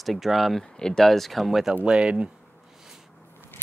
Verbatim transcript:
drum. It does come with a lid.